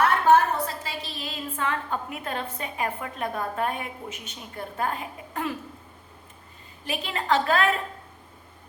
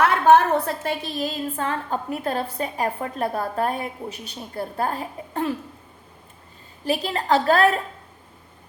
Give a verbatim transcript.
बार बार हो सकता है कि ये इंसान अपनी तरफ से एफर्ट लगाता है, कोशिशें करता है, लेकिन अगर